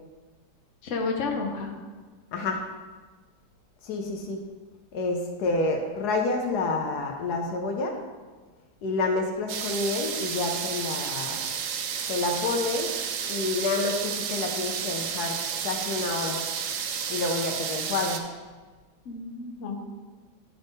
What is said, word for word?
Cebolla roja. Ajá. Sí, sí, sí. Este, rayas la, la cebolla y la mezclas con miel y ya te la, te la pones y nada más que sí te la tienes que dejar casi una hora y luego ya te la enjuagas.